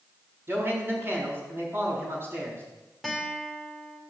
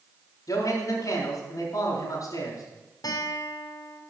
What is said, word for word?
Joe handed them candles, and they followed him upstairs.